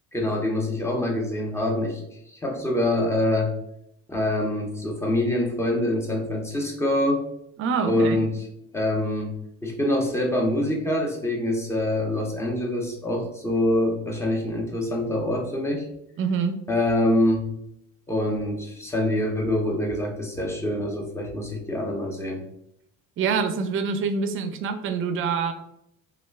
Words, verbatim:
Genau, die muss ich auch mal gesehen haben. Ich ich habe sogar, äh, ähm, so Familienfreunde in San Francisco Ah, okay. und, ähm, ich bin auch selber Musiker, deswegen ist, äh, Los Angeles auch so wahrscheinlich 'n interessanter Ort für mich. Mhm. Ähm, und San Diego wurde mir gesagt, ist sehr schön, also vielleicht muss ich die alle mal sehen. Ja, das ist wird natürlich 'n bisschen knapp, wenn du da